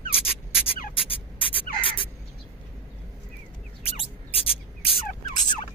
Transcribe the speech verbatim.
(no speech)